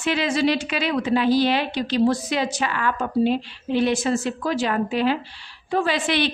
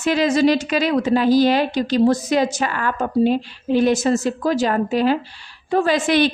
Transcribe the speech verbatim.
से रेजोनेट करे उतना ही है, क्योंकि मुझसे अच्छा आप अपने रिलेशनशिप को जानते हैं। तो वैसे ही